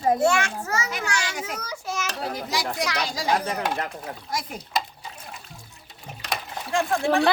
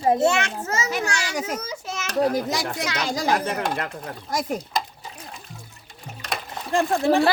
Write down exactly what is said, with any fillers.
একজন